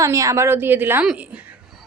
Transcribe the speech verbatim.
আমি আবারও দিয়ে দিলাম